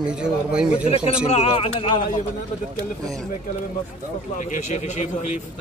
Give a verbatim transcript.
مئتين وأربعين مئتين وخمسين دولار. عن العالم بدك تكلفنا في المكان لما تطلع يا شيخ شيء مكلف.